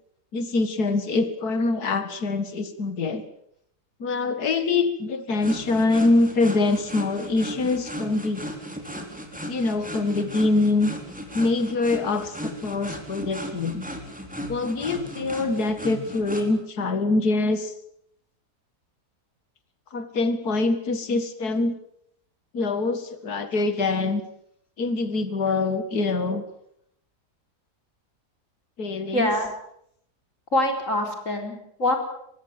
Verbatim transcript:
decisions if formal actions is needed. Well, early detention prevents small issues from be, you know, from beginning major obstacles for the team. Well, do you feel that recurring challenges often point to system flaws rather than individual, you know, failings? Yeah, quite often. What